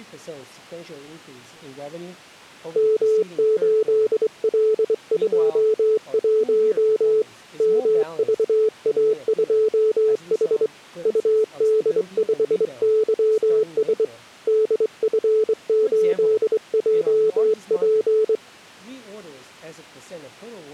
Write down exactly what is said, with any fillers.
percent sequential increase in revenue over the preceding third quarter. Meanwhile, our full-year performance is more balanced than it may appear, as we saw glimpses of stability and rebound starting in April. For example, in our largest market, reorders as a percent of total